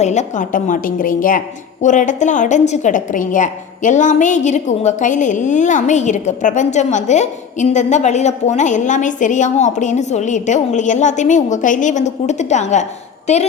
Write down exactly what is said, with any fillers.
கையில் காட்ட மாட்டேங்கிறீங்க, ஒரு இடத்துல அடைஞ்சு கிடக்குறீங்க. எல்லாமே இருக்குது, உங்கள் கையில் எல்லாமே இருக்குது. பிரபஞ்சம் வந்து இந்தந்த வழியில் போனால் எல்லாமே சரியாகும் அப்படின்னு சொல்லிட்டு உங்களுக்கு எல்லாத்தையுமே உங்கள் கையிலே வந்து கொடுத்துட்டாங்க. தெரு